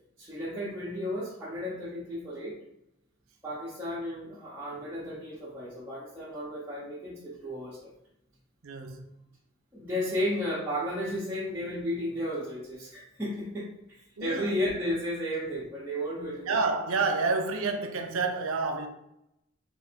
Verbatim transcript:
Sri Lanka in twenty overs, one hundred thirty-three for eight. Pakistan in uh, one hundred thirty-eight for five. So Pakistan won by five wickets with two overs left. Yes. They're saying, uh, Bangladesh is saying they will beat India also, it says. Every year they say same thing, but they won't win. Yeah, yeah, every year they can say, yeah, we